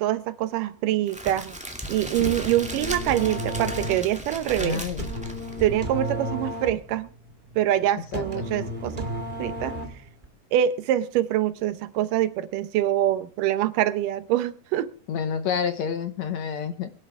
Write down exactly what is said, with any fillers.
todas esas cosas fritas y, y, y un clima caliente, aparte que debería ser al revés. Ay, Deberían comerse cosas más frescas, pero allá son muchas de exacto. esas cosas fritas. Eh, se sufre mucho de esas cosas, de hipertensión, problemas cardíacos. Bueno, claro, es que el-